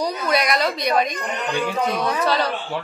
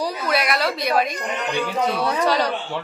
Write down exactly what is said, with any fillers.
পুড়ে গেল বিয়ে বাড়ি। চলো